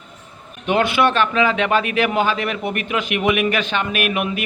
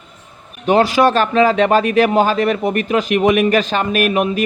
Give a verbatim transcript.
দর্শক, আপনারা দেবাদিদেব মহাদেবের পবিত্র শিবলিঙ্গের সামনেই নন্দী